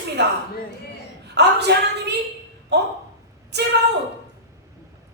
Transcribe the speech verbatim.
입니다. 네. 아버지 하나님이 어? 제가